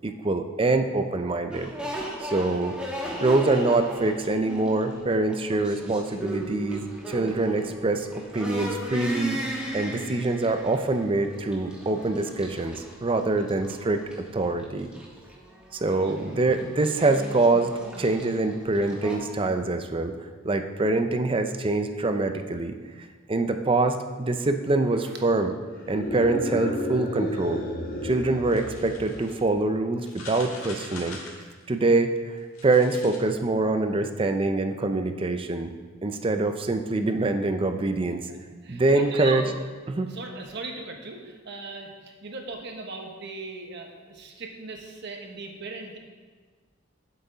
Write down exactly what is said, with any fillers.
equal and open minded. So, roles are not fixed anymore. Parents share responsibilities, children express opinions freely, and decisions are often made through open discussions rather than strict authority. So there, this has caused changes in parenting styles as well. Like parenting has changed dramatically. In the past, discipline was firm and parents held full control. Children were expected to follow rules without questioning. Today, parents focus more on understanding and communication instead of simply demanding obedience. They And you encourage. know, sorry, uh, sorry to cut you. Uh, you know, talking about the uh, strictness uh, in the parent